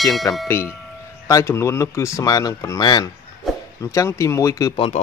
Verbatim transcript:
chiêng trầm pì tai chủng luôn nó cứ smart nâng phần man chẳng tìm môi cứ bọn